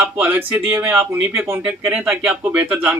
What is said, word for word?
आपको अलग से दिए हुए हैं, आप उन्हीं पे कांटेक्ट करें ताकि आपको बेहतर जानकारी